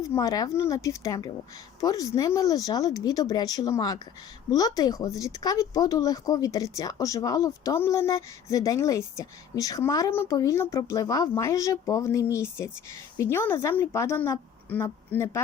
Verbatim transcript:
в маревну напівтемряву. Поруч з ними лежали дві добрячі ломаки. Було тихо, зрідка від поду легкого вітерця оживало втомлене за день листя. Між хмарами повільно пропливав майже повний місяць. Від нього на землю падав на, на непевний